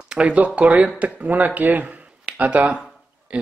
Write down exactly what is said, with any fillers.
hay dos corrientes, una que ata